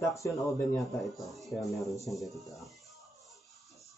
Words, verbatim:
Induction oven yata ito, kaya meron siyang ganito.